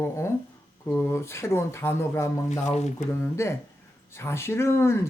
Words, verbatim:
어? 그 새로운 단어가 막 나오고 그러는데 사실은